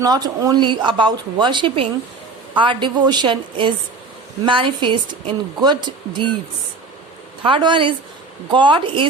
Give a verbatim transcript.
not only about worshipping, our devotion is manifest in good deeds. Third one is God is